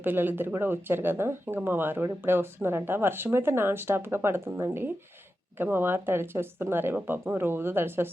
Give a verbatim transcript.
పిల్లలిద్దరు కూడా వచ్చారు కదా, ఇంకా మా వారు కూడా ఇప్పుడే వస్తున్నారంట. వర్షం అయితే నాన్ స్టాప్గా పడుతుందండి. ఇంకా మా వారు తడిచి వస్తున్నారేమో పాపం, రోజు తడిచి